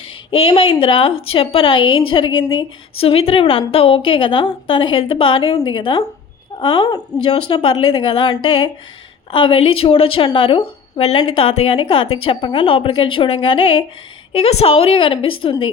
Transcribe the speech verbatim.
ఏమైందిరా చెప్పరా, ఏం జరిగింది? సుమిత్ర ఇప్పుడు అంతా ఓకే కదా, తన హెల్త్ బాగానే ఉంది కదా, జ్యోత్స్న పర్లేదు కదా అంటే వెళ్ళి చూడొచ్చు అన్నారు. వెళ్ళండి తాతయ్య అని కార్తీక్ చెప్పగా లోపలికి వెళ్ళి చూడంగానే ఇక శౌర్య కనిపిస్తుంది.